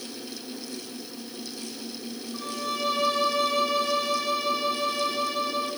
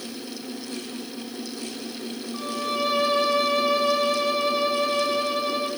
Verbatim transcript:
(no speech)